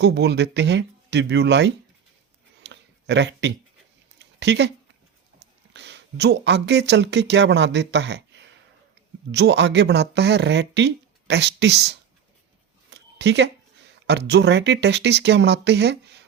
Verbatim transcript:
इसको बोल देते हैं ट्यूब्यूलाई रेक्टी। ठीक है, जो आगे चल के क्या बना देता है, जो आगे बनाता है रेटी टेस्टिस। ठीक है, और जो रेटी टेस्टिस क्या बनाते हैं,